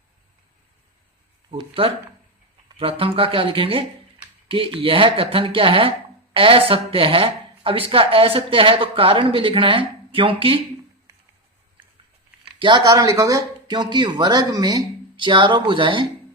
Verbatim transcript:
उत्तर प्रथम का क्या लिखेंगे कि यह कथन क्या है, असत्य है। अब इसका असत्य है तो कारण भी लिखना है, क्योंकि क्या कारण लिखोगे, क्योंकि वर्ग में चारों भुजाएं